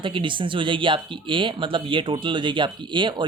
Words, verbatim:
तक की डिस्टेंस हो जाएगी आपकी ए, मतलब ये टोटल हो जाएगी आपकी ए और